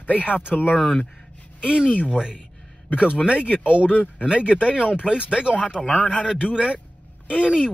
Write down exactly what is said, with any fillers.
they have to learn anyway. Because when they get older and they get their own place, they're going to have to learn how to do that anyway.